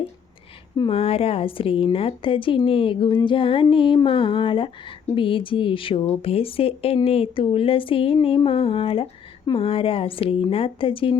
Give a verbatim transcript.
મારા શ્રીનાથજીને ગુંજાની માળા, બીજી શોભે છે એને તુલસીની માળા. મારા શ્રીનાથજીને